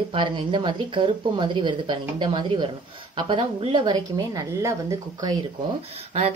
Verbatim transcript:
பாருங்க இந்த மாதிரி கருப்பு மாதிரி வருது பாருங்க, இந்த மாதிரி வரணும். அப்பதான் உள்ள வரைக்குமே நல்லா வந்து குக் ஆயிருக்கும்.